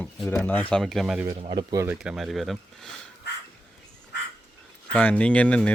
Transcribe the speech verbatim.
இது ரெண்டு தான் சமைக்கிற மாதிரி வரும், அடுப்புகள் வைக்கிற மாதிரி வரும். நீங்கள் என்ன